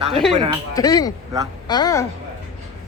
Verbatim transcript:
ตังค์เพื่อนนะจริงเหรออ่า